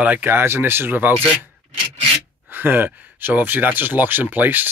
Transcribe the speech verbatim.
Alright guys, and this is without it. So obviously that just locks in place.